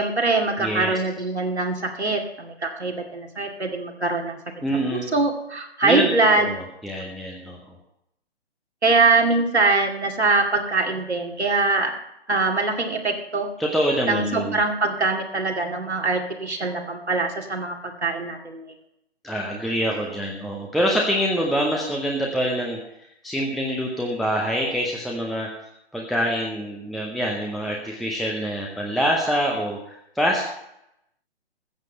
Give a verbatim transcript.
Siyempre magkakaroon na Yes. din 'yan ng sakit, na may kakaiba't na sakit, puwedeng magkaroon ng sakit sa Mm. puso, high Yun, blood. oo. Yan, yan, oo. Kaya minsan nasa pagkain din kaya, ah, malaking epekto Totoo ng naman yun. sobrang paggamit talaga ng mga artipisyal na pampalasa sa mga pagkain natin ngayon. Ah, agree ako diyan, oo. Pero sa tingin mo ba mas maganda pa rin ang simpleng lutong bahay kaysa sa mga pagkain na 'yan, yung mga artificial na panlasa o fast